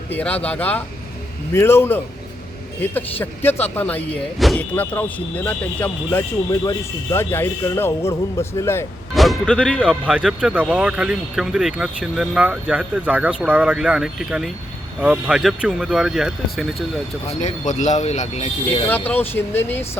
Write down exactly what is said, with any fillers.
तेरा जागा मिळवणं हे तर शक्यच आता नाही आहे. एकनाथराव शिंदेना त्यांच्या मुलाची उमेदवारी सुद्धा जाहीर करणं अवघड होऊन बसलेलं आहे. कुठेतरी भाजपच्या दबावाखाली मुख्यमंत्री एकनाथ शिंदेंना जे आहेत ते जागा सोडाव्या लागल्या. अनेक ठिकाणी भाजपचे उमेदवार जे आहेत ते सेनेचे अनेक बदलावे लागण्याची. एकनाथराव शिंदेनी